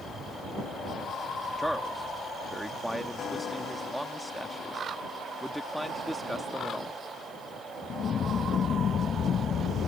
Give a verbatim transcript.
Charles, very quiet and twisting his long mustaches, would decline to discuss them at all.